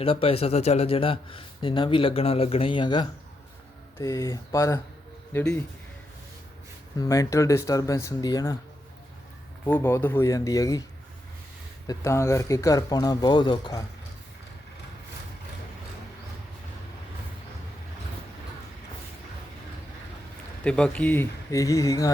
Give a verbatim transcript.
ਜਿਹੜਾ ਪੈਸਾ ਤਾਂ ਚੱਲ ਜਿਹੜਾ ਜਿੰਨਾ ਵੀ ਲੱਗਣਾ ਲੱਗਣਾ ਹੀ ਹੈਗਾ, ਅਤੇ ਪਰ ਜਿਹੜੀ ਮੈਂਟਲ ਡਿਸਟਰਬੈਂਸ ਹੁੰਦੀ ਹੈ ਨਾ ਉਹ ਬਹੁਤ ਹੋ ਜਾਂਦੀ ਹੈਗੀ, ਅਤੇ ਤਾਂ ਕਰਕੇ ਘਰ ਪਾਉਣਾ ਬਹੁਤ ਔਖਾ। ਅਤੇ ਬਾਕੀ ਇਹੀ ਸੀਗਾ